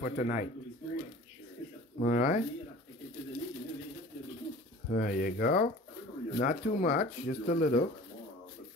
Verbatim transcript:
for tonight. Alright? There you go. Not too much, just a little.